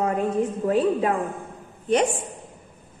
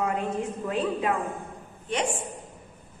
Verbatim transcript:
Orange is going down. Yes?